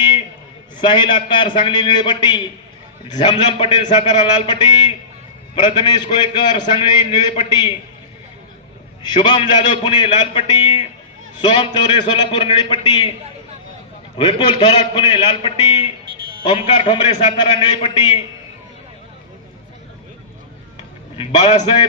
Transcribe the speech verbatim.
साहिल अत्तार सांगली निळी पट्टी, झमझम पटेल सातारा लाल पट्टी, प्रथमेश कोळेकर सांगली निळी पट्टी, शुभम जाधव पुणे लाल पट्टी, सोहम चौरे सोलापूर निळी पट्टी, विपुल थोरात पुणे लाल पट्टी, ओमकार ठोंबरे सातारा निळी पट्टी, बाळासाहेब